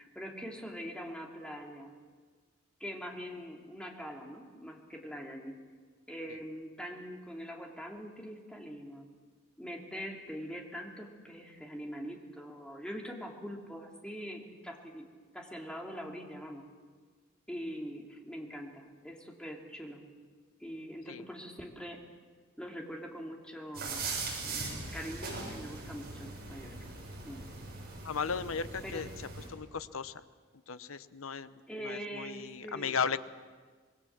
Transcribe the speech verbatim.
Pero es que eso de ir a una playa, que más bien una cala, ¿no? Más que playa allí, eh, tan, con el agua tan cristalina, meterte y ver tantos peces, animalitos. Yo he visto hasta pulpos así, casi, casi al lado de la orilla, vamos. Y me encanta, es súper chulo. Y entonces sí. Por eso siempre los recuerdo con mucho cariño y me gusta mucho Mallorca. Mm. Además lo de Mallorca Pero, que se ha puesto muy costosa, entonces no es, no es muy eh, amigable.